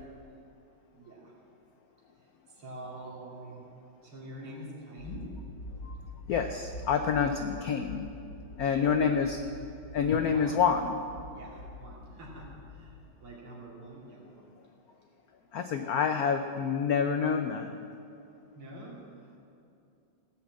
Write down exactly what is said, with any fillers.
Yeah. So, so your name is Cain? Yes, I pronounce him Cain. And your name is, and your name is Juan. Yeah, Juan. Like number one, yeah. That's a, I have never known that.